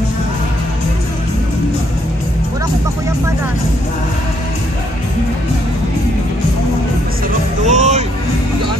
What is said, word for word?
Wala ko bakuyang pa na. Sarap doy! Daan